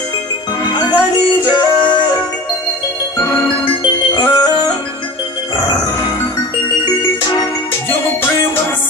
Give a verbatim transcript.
I need you. Uh, uh. You gon' bring with me.